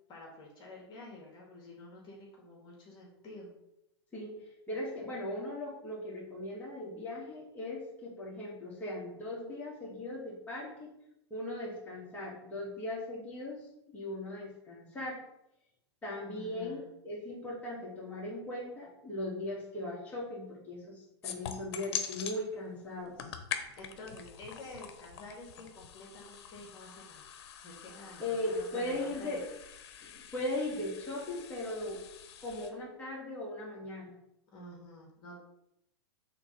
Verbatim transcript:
para aprovechar el viaje, ¿verdad? Porque si no, no tiene como mucho sentido. Sí, vieras que, bueno, uno lo, lo que recomienda del viaje es que, por ejemplo, sean dos días seguidos de parque, uno descansar, dos días seguidos y uno descansar. También Ajá. es importante tomar en cuenta los días que va shopping, porque esos también son días muy cansados. Entonces, ese descansar es que completamente no hace nada. No es que nada, no es que Eh, no puede puede ir de, hacer. puede ir de shopping, pero como una tarde o una mañana. Ajá, no